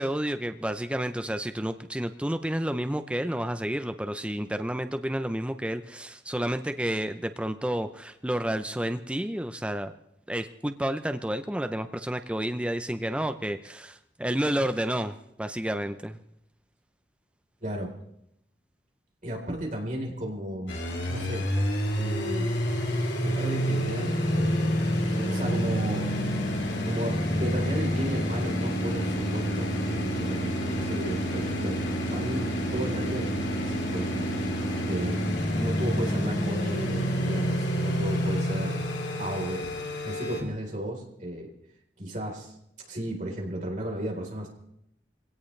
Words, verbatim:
odio que básicamente, o sea, si tú no, si no, tú no opinas lo mismo que él, no vas a seguirlo, pero si internamente opinas lo mismo que él, solamente que de pronto lo realzó en ti, o sea, es culpable tanto él como las demás personas que hoy en día dicen que no, que él me lo ordenó, básicamente. Claro. Y aparte también es como, no sé, eh, tratar de generar, o sea, como, como determinar el bien y el mal no por los supuestos. No sé, por ejemplo, para mí todo el año existe, eh, no todo puede ser blanco o negro, digamos, no todo puede ser A o B. No sé qué opinas de eso vos. Eh, quizás, sí, por ejemplo, terminar con la vida de personas